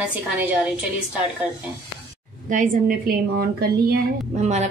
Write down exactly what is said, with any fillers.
सिखाने जा रही हूँ। चलिए स्टार्ट करते हैं। गाइज हमने फ्लेम ऑन कर लिया है। हमारा